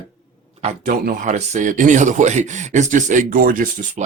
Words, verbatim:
I don't know how to say it any other way. It's just a gorgeous display.